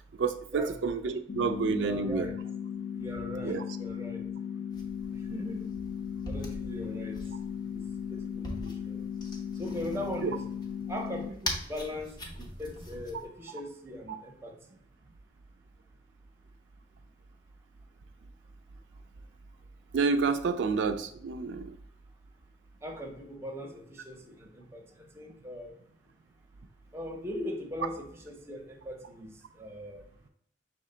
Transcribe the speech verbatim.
because effective communication is not going anywhere. You're right. Yes. You're right. Honestly, you're right. It's effective communication. So the another one is how can people balance effect, uh, efficiency and empathy? Yeah, you can start on that. Mm. How can people balance efficiency and empathy? I think uh, um, the only way to balance efficiency and empathy is uh,